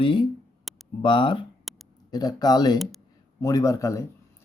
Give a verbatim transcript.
মরিবার, এটা কালে, মরিবার কালে।